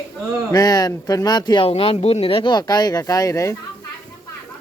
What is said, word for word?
แม่นเพิ่นมาเที่ยวงานบุญนี่ได้ก็ว่าไกลกับไกลได้